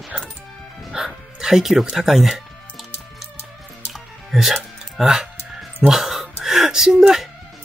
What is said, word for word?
耐久力高いね。よいしょ。あ、もう、しんどい。